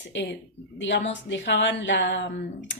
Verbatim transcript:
eh, digamos, dejaban la,